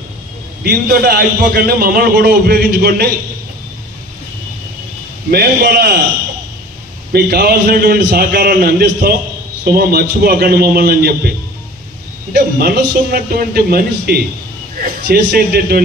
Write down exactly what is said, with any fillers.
దీంతో ఆగిపోకండి, మమ్మల్ని కూడా ఉపయోగించుకోండి. మేము కూడా మీకు కావాల్సినటువంటి సహకారాన్ని అందిస్తాం, సుమ మర్చిపోకండి మమ్మల్ని అని చెప్పి. అంటే మనసు ఉన్నటువంటి మనిషి చేసేటటువంటి